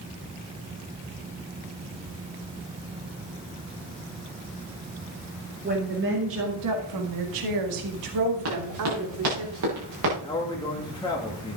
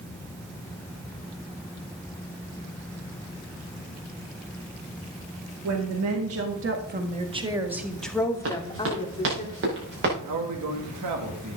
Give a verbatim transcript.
When the men jumped up from their chairs, he drove them out of the temple. How are we going to travel?